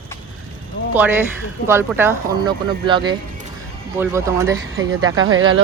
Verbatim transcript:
পরে গল্পটা অন্য কোনো ব্লগে বলবো তোমাদের। এই যে দেখা হয়ে গেল।